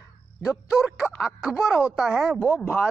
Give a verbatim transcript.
जो तुर्क अकबर होता है वो भारत